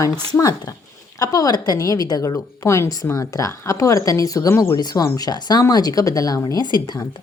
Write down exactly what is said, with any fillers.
Points ಮಾತ್ರ. ಅಪವರ್ತನೆಯ ವಿಧಗಳು points ಮಾತ್ರ. ಅಪವರ್ತನೆ ಸುಗಮಗೊಳಿಸುವ ಅಂಶ, ಸಾಮಾಜಿಕ ಬದಲಾವಣೆಯ ಸಿದ್ಧಾಂತ.